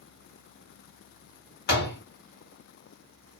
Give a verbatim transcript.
(no speech)